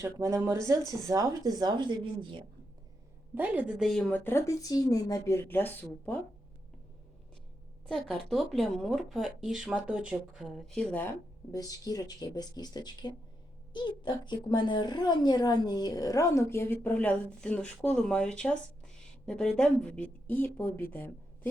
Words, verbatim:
У мене в морозилці завжди-завжди він є. Далі додаємо традиційний набір для супа. Це картопля, морква і шматочок філе, без шкірочки і без кісточки. І так як у мене ранній-ранній ранок, я відправляла дитину в школу, маю час, ми прийдемо в обід і пообідаємо.